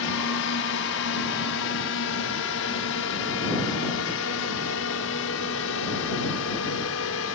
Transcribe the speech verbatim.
(no speech)